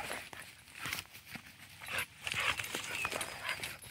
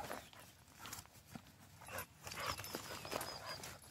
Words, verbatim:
(no speech)